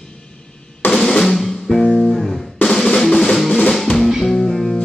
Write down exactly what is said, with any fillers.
(no speech)